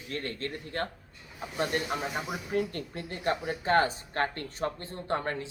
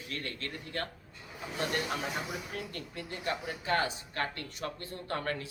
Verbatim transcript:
গেরে গেরে থেকে আপনাদের আমরা কাপড়ের প্রিন্টিং প্রিন্টিং কাপড়ের কাজ কাটিং সব কিছু কিন্তু আমরা